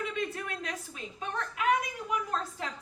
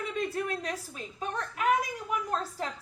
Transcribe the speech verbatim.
going to be doing this week, but we're adding one more step